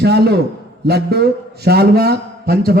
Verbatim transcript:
చాలు లడ్డు శాల్వా పంచ